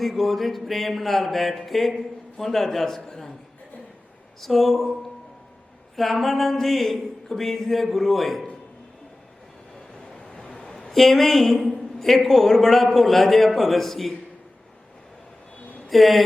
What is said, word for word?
ਅਸੀਂ ਗੋਦ ਵਿੱਚ ਪ੍ਰੇਮ ਨਾਲ ਬੈਠ ਕੇ ਉਹਦਾ ਜਸ ਕਰਾਂਗੇ। ਸੋ ਰਾਮਾਨੰਦ ਜੀ ਕਬੀਰ ਦੇ ਗੁਰੂ ਹੋਏ। ਇਵੇਂ ਹੀ ਇੱਕ ਹੋਰ ਬੜਾ ਭੋਲਾ ਜਿਹਾ ਭਗਤ ਸੀ ਤੇ